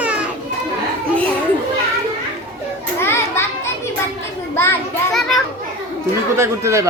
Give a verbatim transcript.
তুমি কোথায় ঘুরতে যাবা?